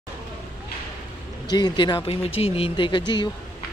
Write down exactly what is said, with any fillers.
G, yung tinapay mo, G. Hihintay ka, G, oh.